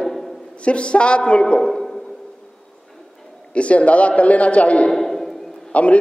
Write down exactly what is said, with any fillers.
सिर्फ सात मुल्कों, इसे अंदाजा कर लेना चाहिए। अमेरिका